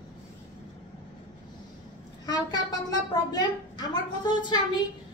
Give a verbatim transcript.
হালকা পাতলা প্রবলেম। আমার কথা হচ্ছে আমি